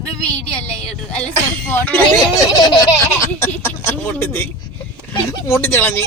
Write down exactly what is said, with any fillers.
ഇത് വീഡിയോ അല്ലേ അല്ല ഫോട്ടോ മുട്ടി മുട്ടി തിളഞ്ഞി